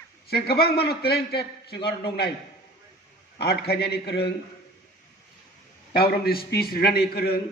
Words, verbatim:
जों गोबां मानो टेलेन्टेड सिंगार दंनाय आर्ट खायनायनि गोरों दावरावनि स्पिच लिरनायनि गोरों